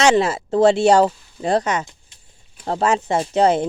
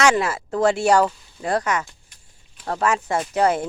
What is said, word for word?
บ้านน่ะตัวเดียวเด้อค่ะพ่อบ้านสาวจ้อย